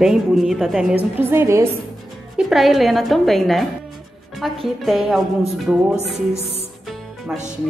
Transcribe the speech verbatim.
bem bonita até mesmo para os herês e para a Helena também, né? Aqui tem alguns doces, marshmallow.